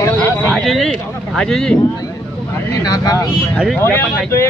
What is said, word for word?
आजी जी, आजी जी, अपनी नाकामी